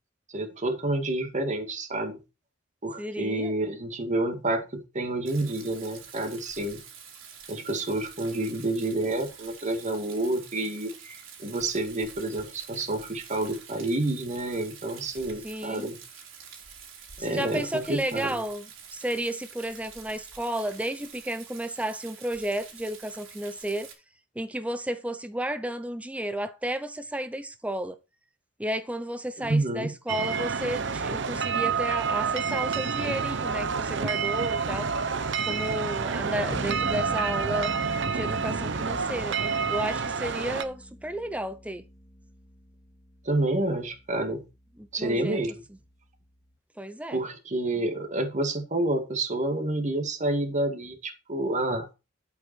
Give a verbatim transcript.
Seria totalmente diferente, sabe? Seria? Porque a gente vê o impacto que tem hoje em dia, né, cara, assim, as pessoas com dívida direta, uma atrás da outra, e você vê, por exemplo, a situação fiscal do país, né? Então, assim, cara, Sim. Você já é pensou que complicado. legal seria se, por exemplo, na escola, desde pequeno, começasse um projeto de educação financeira em que você fosse guardando um dinheiro até você sair da escola. E aí, quando você saísse da Uhum. escola, você conseguia ter a- acessar o seu dinheirinho, né, que você guardou e tal, como na- dentro dessa aula de educação financeira. E eu acho que seria super legal ter Também acho, cara, um seria projeto mesmo. assim. Pois é. Porque é o que você falou, a pessoa não iria sair dali, tipo, ah,